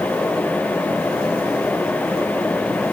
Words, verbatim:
(no speech)